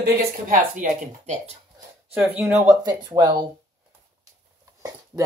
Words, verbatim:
The biggest capacity I can fit. So if you know what fits well,